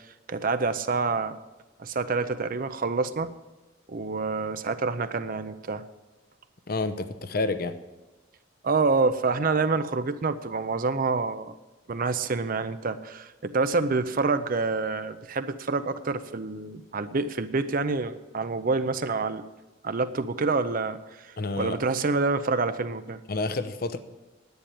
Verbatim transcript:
كانت عادي على الساعة على الساعة تلاتة تقريبا خلصنا، وساعتها رحنا أكلنا يعني بتاع. اه انت كنت خارج يعني. اه اه فاحنا دايما خروجتنا بتبقى معظمها بنروح السينما. يعني انت انت مثلا بتتفرج آه، بتحب تتفرج اكتر في ال... على البيت، في البيت يعني على الموبايل مثلا او على على اللابتوب وكده، ولا ولا انا بتروح السينما دايما تتفرج على فيلم وكده؟ انا اخر فتره